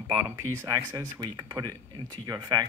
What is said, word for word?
bottom piece access where you can put it into your factory.